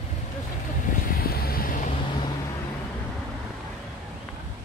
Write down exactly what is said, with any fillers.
(no speech)